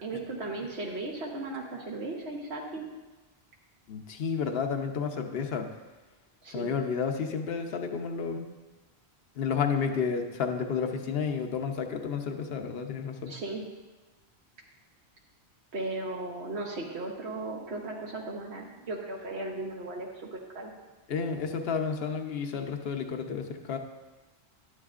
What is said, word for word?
He visto también cerveza, toman hasta cerveza y sake. Sí, ¿verdad? También toma cerveza. Se me había Sí, olvidado, sí, siempre sale como en los, en los animes que salen después de la oficina y o toman sake o toman cerveza, ¿verdad? Tienes razón. sí. Pero no sé qué otro, qué otra cosa tomarán. Yo creo que hay el vino igual es súper caro. Eh, eso estaba pensando que quizá el resto de licores debe ser caro.